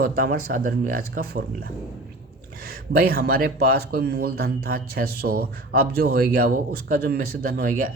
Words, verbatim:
होता हमारा साधारण ब्याज का फॉर्मूला। भाई हमारे पास कोई मूलधन था छः सौ, अब जो हो गया वो उसका जो मिश्र धन हो गया